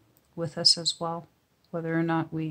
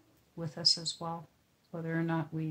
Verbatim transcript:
with us as well, whether or not we